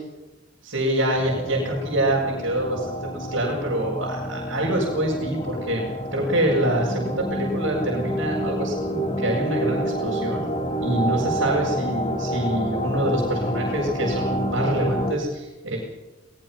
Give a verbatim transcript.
Sí, ya, ya, ya creo que ya me quedó bastante más claro, pero a- a- algo después vi, porque creo que la segunda película termina algo así como que hay una gran explosión y no se sabe si, si uno de los personajes que son más relevantes eh,